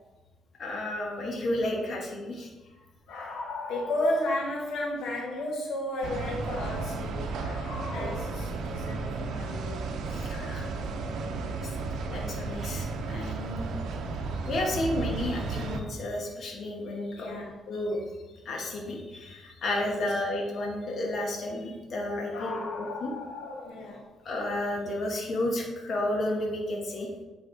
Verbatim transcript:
Uh, why do you like R C B? Because I'm from Bangalore, so I like R C B as a citizen of Bangalore. That's so nice. And we have seen many achievements, uh, especially when it comes Yeah, to R C B, as uh, it won last time the I P L trophy. yeah. Uh, there was huge crowd only we can say.